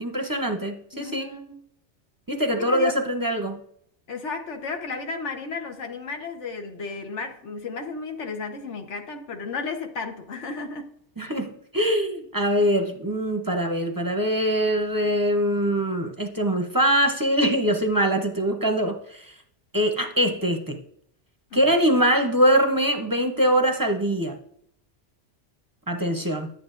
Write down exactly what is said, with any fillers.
Impresionante, sí, sí. Mm. Viste que todos Digo los días yo, se aprende algo. exacto, tengo que la vida marina, los animales del, del mar se me hacen muy interesantes y me encantan, pero no les sé tanto. A ver, mm, para ver, para ver. Em, este es muy fácil. Yo soy mala, te estoy buscando. Eh, ah, este, este. ¿Qué Ujú. animal duerme veinte horas al día? Atención.